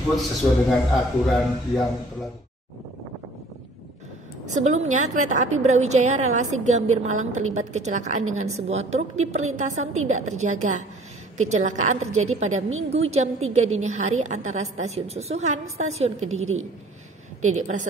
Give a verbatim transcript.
sesuai dengan aturan yang berlaku. Sebelumnya, kereta api Brawijaya relasi Gambir Malang terlibat kecelakaan dengan sebuah truk di perlintasan tidak terjaga. Kecelakaan terjadi pada Minggu jam tiga dini hari antara Stasiun Susuhan, Stasiun Kediri. Dede Prasetyo